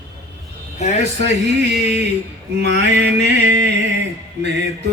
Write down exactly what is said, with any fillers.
है सही मायने में तो